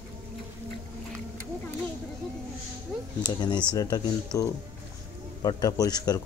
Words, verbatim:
দেখেন এই ছেলেটা কিন্তু পাটটা পরিষ্কার